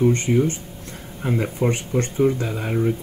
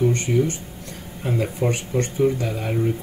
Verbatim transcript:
tools used and the force posture that are required.